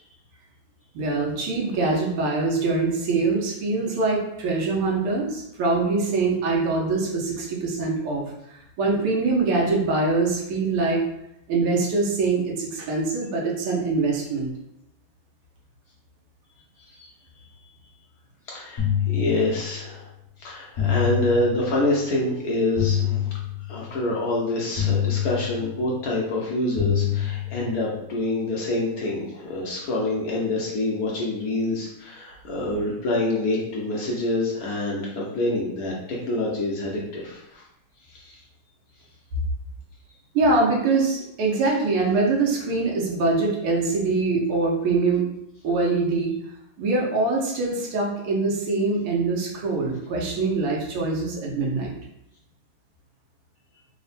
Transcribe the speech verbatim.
Well, cheap gadget buyers during sales feels like treasure hunters, proudly saying I got this for sixty percent off, while premium gadget buyers feel like investors saying it's expensive but it's an investment. Yes. And uh, the funniest thing is, mm, after all this uh, discussion, both type of users end up doing the same thing, uh, scrolling endlessly, watching reels, uh, replying late to messages, and complaining that technology is addictive. Yeah, because exactly, and whether the screen is budget L C D or premium OLED, we are all still stuck in the same endless scroll, questioning life choices at midnight.